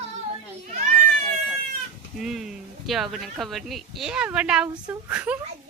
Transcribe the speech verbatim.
હમ કેવા બને ખબર નહીં એ બનાવું છું